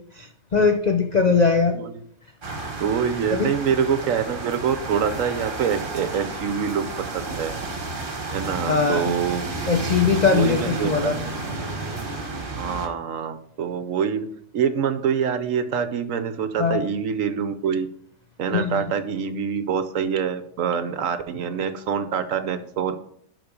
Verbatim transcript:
दिक्कत हो जाएगा। तो ये अभी नहीं, मेरे को क्या है ना, मेरे को थोड़ा सा यहाँ पे एसयूवी लुक पसंद है है ना, तो एसयूवी का वही मैं रिलेटेड सोच रहा। थोड़ा। हाँ तो वही, एक मन तो यार ये था कि मैंने सोचा था हाँ। ईवी ले लूं कोई, है ना, हम्म। टाटा की ईवी भी बहुत सही है, अ, आ रही है नेक्सॉन, टाटा नेक्सॉन,